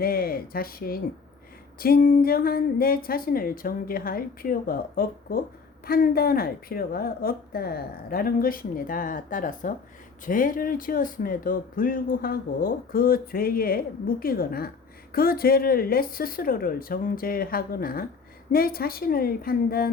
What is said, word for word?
내 자신, 진정한 내 자신을 정죄할 필요가 없고 판단할 필요가 없다라는 것입니다. 따라서 죄를 지었음에도 불구하고 그 죄에 묶이거나 그 죄를 내 스스로를 정죄하거나 내 자신을 판단